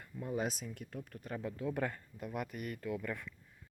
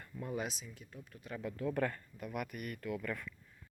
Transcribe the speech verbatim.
малесенькі, тобто треба добре давати їй добрив.